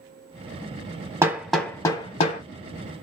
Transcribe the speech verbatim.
(no speech)